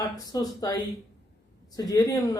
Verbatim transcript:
ਅੱਠ ਸੌ ਸਤਾਈ ਸਰਜਰੀਅਨ